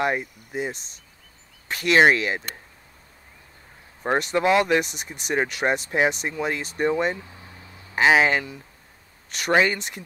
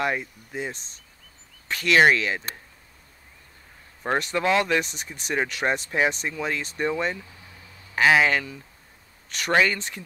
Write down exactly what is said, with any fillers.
by this period. First of all, this is considered trespassing what he's doing, and trains can